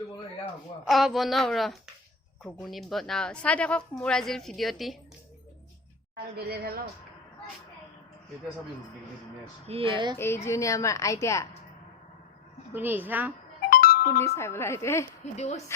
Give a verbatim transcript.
অঁ বনাওঁ ৰ ঘুগুনি বনাওঁ চাই থাকক মোৰ আজিৰ ভিডিঅ'টি এইজনী আমাৰ আইতা শুনি চাওঁ শুনি চাই বোলে আইতাই